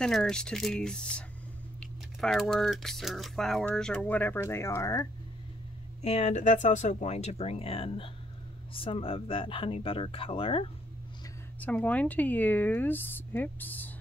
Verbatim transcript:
thinners to these fireworks or flowers or whatever they are. And that's also going to bring in some of that honey butter color. So I'm going to use, oops,